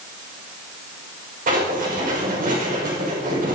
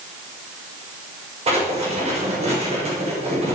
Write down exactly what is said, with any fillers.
(no speech)